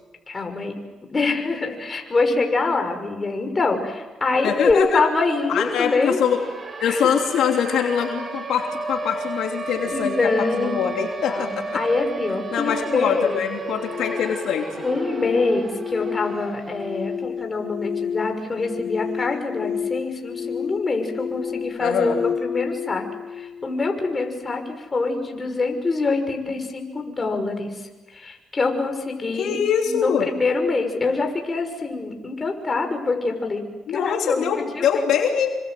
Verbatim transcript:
Calma aí. Vou chegar lá, amiga. Então, aí eu tava Ah, indo, é porque eu né? sou, eu sou ansiosa, eu quero ir logo pra parte, pra parte mais interessante, que é a parte do Não, Money. calma. Aí assim, ó, Não, mas um conta, né? mês, Me conta que tá interessante. um mês que eu tava é, com o canal monetizado, que eu recebi a carta do AdSense, no segundo mês que eu consegui fazer o meu Aham. primeiro saque. O meu primeiro saque foi de duzentos e oitenta e cinco dólares, que eu Que consegui no isso? primeiro mês. Eu já fiquei assim, encantada, porque eu falei, caraca, Nossa, eu nunca deu, tinha deu feito. bem.